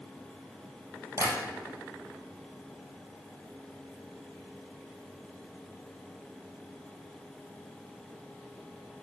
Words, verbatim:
(no speech)